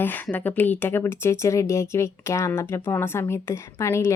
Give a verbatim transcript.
ഇതൊക്കെ പ്ലീറ്റൊക്കെ പിടിച്ച് വെച്ച് റെഡിയാക്കി വെക്കാം. എന്നാൽ പിന്നെ പോണ സമയത്ത് പണിയില്ല.